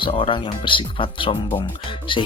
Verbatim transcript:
seorang yang bersifat sombong.